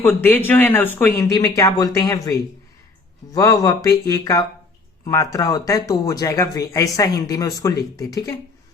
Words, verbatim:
को दे जो है ना उसको हिंदी में क्या बोलते हैं, वे। व व पे ए का मात्रा होता है तो हो जाएगा वे, ऐसा हिंदी में उसको लिखते, ठीक है।